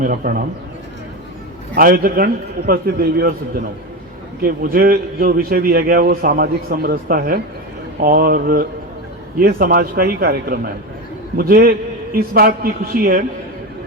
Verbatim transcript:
मेरा प्रणाम। आयोजकगण, उपस्थित देवी और सज्जनों, कि मुझे जो विषय दिया गया वो सामाजिक समरसता है और ये समाज का ही कार्यक्रम है। मुझे इस बात की खुशी है